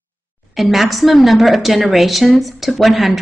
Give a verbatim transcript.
and maximum number of generations to one hundred.